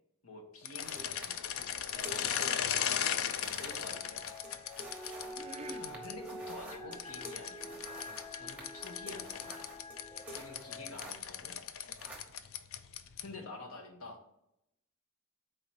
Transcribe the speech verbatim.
뭐 비행도 헬리콥터가 아니고 비행이 아니고 저는 천기예요. 저는 기계가 아니거든요. 근데 날아다닌다.